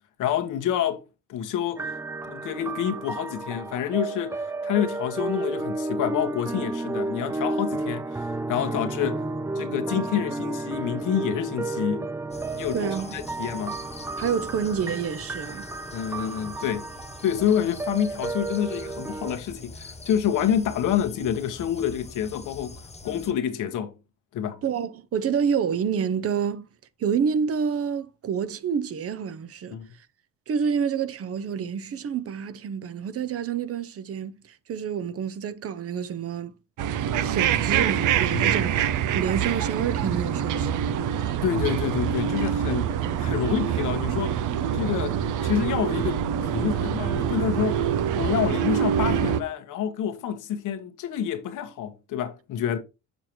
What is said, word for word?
然后你就要补休，给给给你补好几天，反正就是他这个调休弄得就很奇怪，包括国庆也是的，你要调好几天，然后导致这个今天是星期一，明天也是星期一，你有这对啊，种上班体验吗？还有春节也是啊。嗯，对对，所以我感觉发明调休真的是一个很不好的事情，就是完全打乱了自己的这个生物的这个节奏，包括工作的一个节奏，对吧？对啊，我记得有一年的有一年的国庆节好像是，嗯就是因为这个调休连续上八天班，然后再加上那段时间，就是我们公司在搞那个什么审计嘛，也是这样，连续二十二天没有休息。对对对对对，就是很很容易疲劳。你说这个其实要的一个平衡吧，不能说你让我连续上八天班，然后给我放七天，这个也不太好，对吧？你觉得？